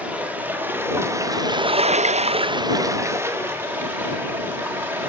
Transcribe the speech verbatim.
(no speech)